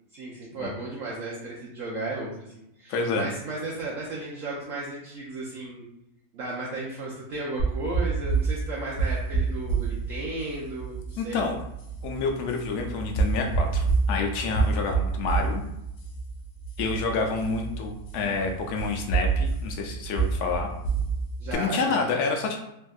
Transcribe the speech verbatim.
Sim, sim, pô, é bom demais, né? A experiência de jogar é outra, assim. Pois é. Mas, mas dessa, dessa linha de jogos mais antigos, assim, da, mais da infância, tem alguma coisa? Não sei se tu é mais da época ali do, do Nintendo, não sei. Então, o meu primeiro videogame foi o Nintendo sessenta e quatro. Aí eu tinha, eu jogava muito Mario, eu jogava muito é, Pokémon Snap, não sei se você ouviu falar. Que não Já, tinha já. nada, era só tipo